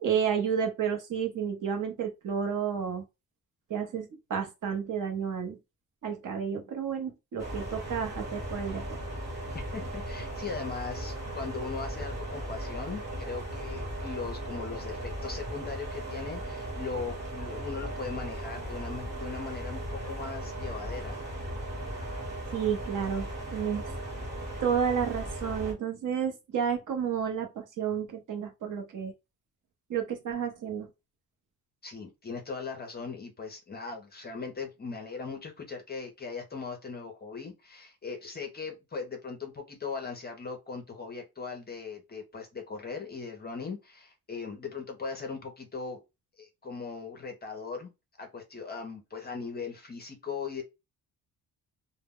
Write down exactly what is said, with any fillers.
eh, ayude, pero sí, definitivamente el cloro te hace bastante daño al, al cabello, pero bueno, lo que toca hacer por el deporte. Sí, además, cuando uno hace algo con pasión, creo que los como los efectos secundarios que tiene, lo, lo- uno los puede manejar de una, ma- de una manera un poco más llevadera. Sí, claro, tienes toda la razón. Entonces ya es como la pasión que tengas por lo que, lo que estás haciendo. Sí, tienes toda la razón y pues nada, realmente me alegra mucho escuchar que, que hayas tomado este nuevo hobby. Eh, sé que pues de pronto un poquito balancearlo con tu hobby actual de, de, pues, de correr y de running, eh, de pronto puede ser un poquito eh, como retador a cuestión, am, pues a nivel físico y